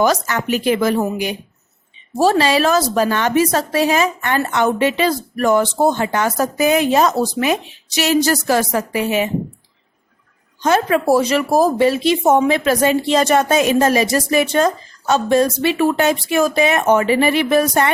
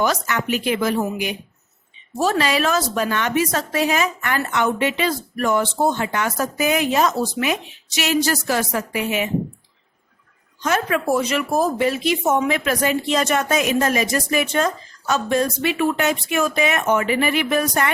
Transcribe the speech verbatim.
Laws applicable होंगे। वो नए लॉज बना भी सकते हैं एंड आउटडेटेड लॉज को हटा सकते हैं या उसमें चेंजेस कर सकते हैं। हर प्रपोजल को बिल की फॉर्म में प्रेजेंट किया जाता है इन द लेजिस्लेचर। अब बिल्स भी टू टाइप्स के होते हैं, ऑर्डिनरी बिल्स एंड